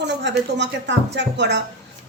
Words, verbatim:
কোনোভাবে তোমাকে তাকঝাক করা